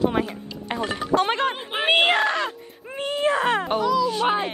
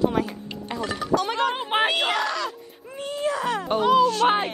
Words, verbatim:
Hold my hand. I hold you. Oh my god! Oh my Mia! God. Mia! Oh, oh my